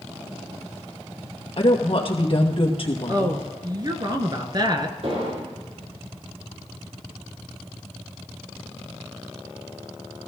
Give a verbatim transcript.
I don't want to be done good to, Mom. Oh, you're wrong about that.